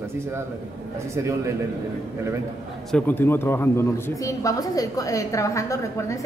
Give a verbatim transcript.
Así se, da, así se dio el, el, el, el evento. ¿Se continúa trabajando, no lo sé? Sí, vamos a seguir eh, trabajando, recuerden.